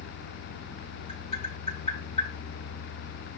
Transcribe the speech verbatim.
(no speech)